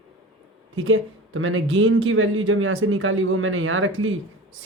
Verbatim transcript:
ठीक है। तो मैंने गेन की वैल्यू जब यहाँ से निकाली वो मैंने यहाँ रख ली,